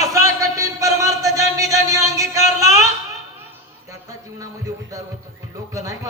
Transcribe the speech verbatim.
असा कठीण परमार्थ ज्यांनी ज्यांनी अंगीकारला त्याचा जीवनामध्ये उद्धार होतो. लोक नाही